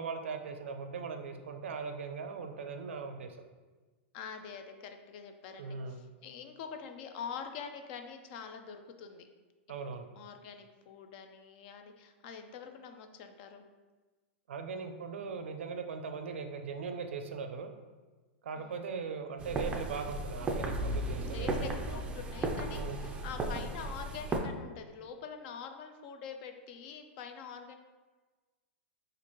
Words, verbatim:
వాళ్ళు తయారు చేసిన ఫుడ్డే మనం తీసుకుంటే ఆరోగ్యంగా ఉంటదని నా ఉద్దేశం. అదే. అదే. కరెక్ట్‌గా చెప్పారండి. హ్మ్. ఇంకొకటండి ఆర్గానిక్ అని చాలా దొరుకుతుంది. ఇప్పుడు అవునవును. ఆర్గానిక్ ఫుడ్ అని అది అది ఎంతవరకు నమ్మొచ్చంటారు? ఆర్గానిక్ ఫుడ్డు నిజంగానే కొంతమంది రెగ్ జెన్యూన్‌గా చేస్తున్నారు. కాకపోతే హ్మ్. అంటే రేట్లు బాగుంటున్నాయి ఆర్గానిక్ ఫుడ్ చేస్తుంటే. రేట్లెక్కువ ఉంటున్నాయి. కానీ హ్మ్. ఆ పైన ఆర్గానిక్ అని ఉంటది. లోపల నార్మల్ ఫుడే పెట్టి పైన ఆర్గానిక్